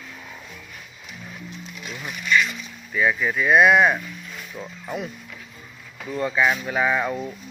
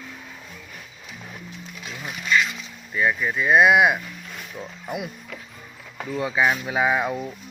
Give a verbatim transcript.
ดูครับเตียกเทียๆตัวเอาดูอาการเวลาเอา